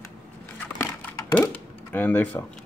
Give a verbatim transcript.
And they fell.